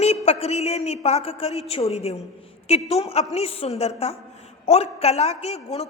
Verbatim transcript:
अपनी पकड़ीले निपाक करी छोड़ी देऊं कि तुम अपनी सुंदरता और कला के गुण